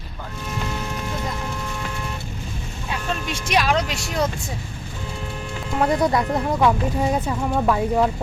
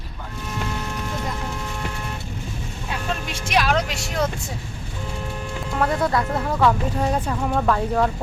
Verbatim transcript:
এখন বৃষ্টি আরো বেশি হচ্ছে। আমাদের তো ডাক্তার দেখানো কমপ্লিট হয়ে গেছে, এখন আমরা বাড়ি যাওয়ার